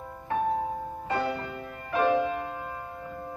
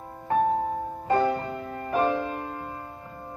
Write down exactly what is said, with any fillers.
(no speech)